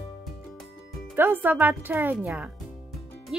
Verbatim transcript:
Do zobaczenia!